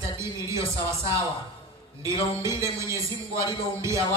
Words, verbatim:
dini iliyo sawa sawa ndilo umbile Mwenyezi Mungu aliloumbia